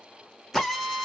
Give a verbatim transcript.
(no speech)